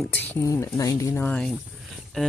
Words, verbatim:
nineteen ninety-nine.